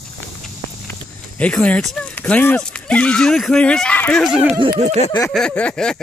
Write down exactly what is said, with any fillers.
Hey, Clarence. Clarence. What are you doing, Clarence?